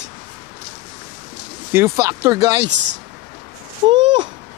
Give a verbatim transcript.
Fear factor, guys. Woo!